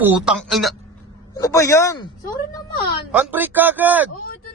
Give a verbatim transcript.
Putang ina. Ano ba yan? Sorry naman. Handbrake ka agad. Oo, ito